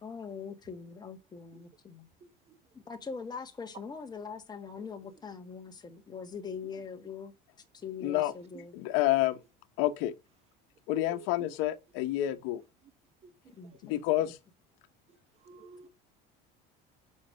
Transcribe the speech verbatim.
Oh, okay, okay, okay. But your last question, when was the last time I knew about time once? Was it a year ago, two years no. ago? Um, okay. Well, the infant is a year ago. Because